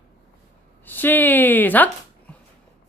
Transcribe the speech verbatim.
시작!